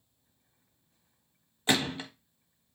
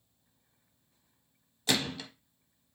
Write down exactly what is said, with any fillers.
(no speech)